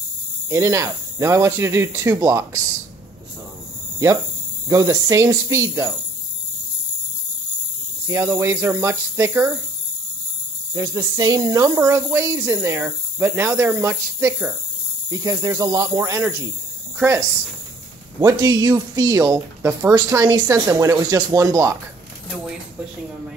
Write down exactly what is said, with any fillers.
In and out. Now I want you to do two blocks. Yep. Go the same speed though. See how the waves are much thicker? There's the same number of waves in there, but now they're much thicker because there's a lot more energy. Chris, what do you feel the first time he sent them when it was just one block? The waves pushing on my